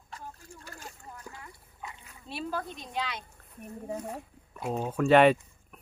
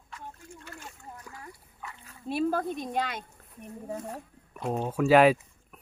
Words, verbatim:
นิ่มบ่พี่ดินยายนิ่มดีเลยโอ้คุณยาย